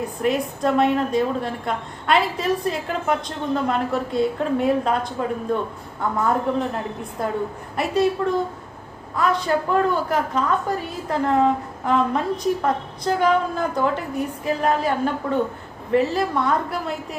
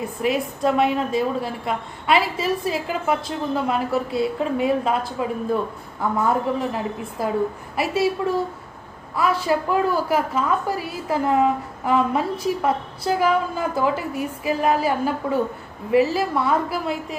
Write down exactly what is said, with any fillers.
శ్రేష్టమైన దేవుడు కనుక ఆయనకి తెలుసు ఎక్కడ పచ్చగా ఉందో మన కొరకు, ఎక్కడ మేలు దాచబడిందో ఆ మార్గంలో నడిపిస్తాడు. అయితే ఇప్పుడు ఆ షెపర్డ్ ఒక కాపరి తన మంచి పచ్చగా ఉన్న తోటకి తీసుకెళ్ళాలి అన్నప్పుడు వెళ్ళే మార్గం అయితే